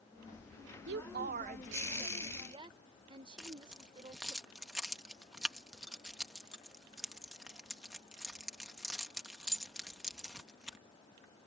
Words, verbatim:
You are a genius, and she misses little kids.